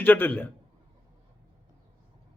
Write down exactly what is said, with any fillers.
ില്ല